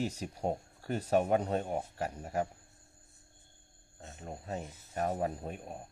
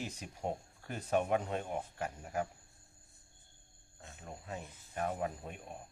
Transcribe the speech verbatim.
ที่สิบหกคือเสาร์วันหวยออกกันนะครับลงให้เช้าวันหวยออก